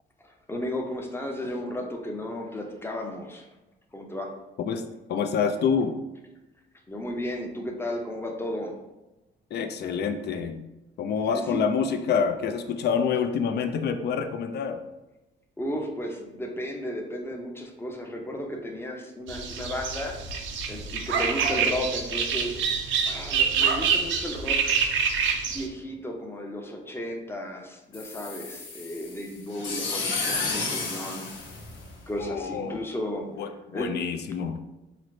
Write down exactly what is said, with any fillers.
Hola amigo, ¿cómo estás? Ya llevo un rato que no platicábamos. ¿Cómo te va? ¿Cómo es- cómo estás tú? Yo muy bien. ¿Tú qué tal? ¿Cómo va todo? Excelente. ¿Cómo vas Sí, con la sí. música? ¿Qué has escuchado nuevo últimamente que me puedas recomendar? Uf, pues depende, depende de muchas cosas. Recuerdo que tenías una, una banda en- y que te gusta el rock, entonces ah, me, me gusta mucho el rock viejito, como de los ochentas, ya sabes, eh, David Bowie, Rolling Stones, Elton John, cosas así. Incluso Bu- el, Buenísimo.